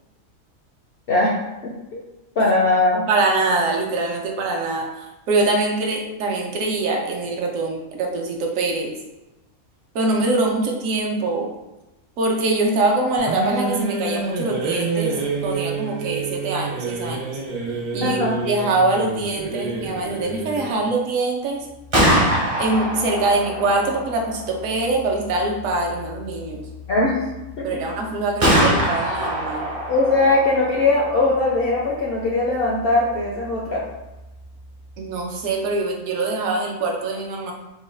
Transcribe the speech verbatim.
Ya, para nada. Para nada, literalmente para nada. Pero yo también, cre- también creía en el ratón, el ratoncito Pérez. Pero no me duró mucho tiempo, porque yo estaba como en la etapa en la que se me caían mucho los dientes, cuando tenía como que siete años, seis años, y Ajá. dejaba los dientes, mi mamá decía, tienes que dejar los dientes en, cerca de mi cuarto porque el ratoncito Pérez va a visitar a los padres, no a los niños. Pero era una floja que no me dejaba ni normal. O sea, que no quería, o tal vez era porque no quería levantarte, esa es otra. No sé, pero yo, yo lo dejaba en el cuarto de mi mamá.